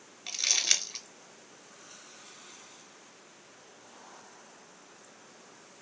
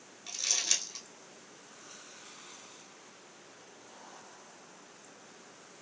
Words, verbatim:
(no speech)